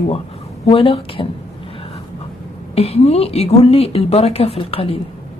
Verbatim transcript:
ولكن هني يقول لي البركة في القليل.